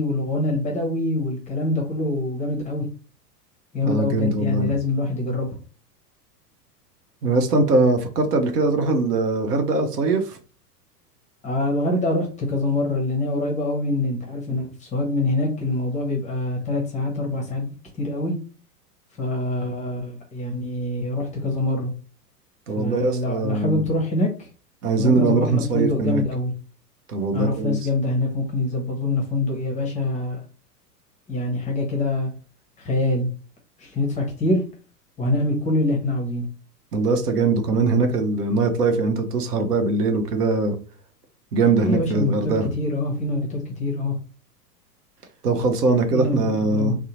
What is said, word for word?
والغنى البدوي والكلام ده كله جامد قوي. جامد اه قوي جامد بجد، يعني والله. لازم الواحد يجربه. يا اسطى انت فكرت قبل كده تروح الغردقة تصيف؟ آه الغردقة رحت كذا مرة، لأن هي قريبة أوي، من أنت عارف إن في سوهاج من هناك الموضوع بيبقى تلات ساعات أربع ساعات كتير أوي. ف يعني رحت كذا مرة. طب والله يا اسطى فلو لو حابب تروح هناك، عايزين ممكن نبقى نروح أظبط لك نصيف فندق جامد هناك. أوي. طب والله أعرف ناس كويس. جامدة هناك ممكن يظبطوا لنا فندق يا باشا. يعني حاجة كده خيال. مش هندفع كتير، وهنعمل كل اللي احنا عاوزينه. والله يا اسطى جامد، وكمان هناك النايت لايف، يعني انت تسهر بقى بالليل وكده، جامدة في يا هناك في باشا نايتات الغردقة. كتير، اه في نايتات كتير اه. طب خلصانة كده، في احنا نايتات كتير أوي.